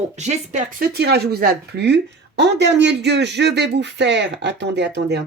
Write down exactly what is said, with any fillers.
Bon, j'espère que ce tirage vous a plu. En dernier lieu, je vais vous faire... Attendez, attendez,